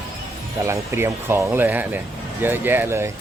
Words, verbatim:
กำลังเตรียมของเลยฮะเนี่ยเยอะแยะเลย